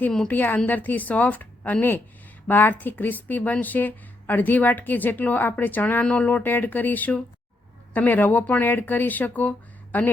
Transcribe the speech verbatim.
મૂઠિયા અંદરથી સોફ્ટ અને બહારથી ક્રિસ્પી બનશે. અડધી વાટકી જેટલો આપણે ચણાનો લોટ એડ કરીશું. તમે રવો પણ એડ કરી શકો અને